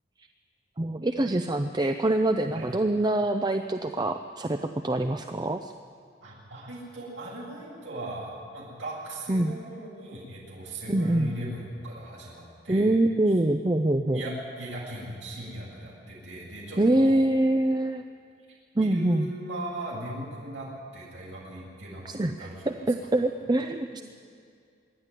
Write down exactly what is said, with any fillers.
あの、いたしさんって、これまでなんかどんなバイトとかされたことありますか？バイト、アルバイトは、ま、学生のうん。頃に、えっと、セブンうんイレブンから始まっうん。て、おお、ほうほうほや、夜勤、深夜のやってて、で、ちょっう。ともう、ええ、うん昼うん。間眠くなって大学行けなくなるじゃないですか。